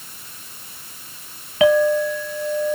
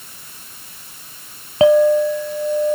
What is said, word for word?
(no speech)